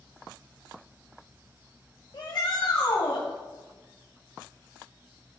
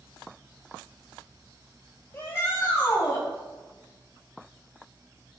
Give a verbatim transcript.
No!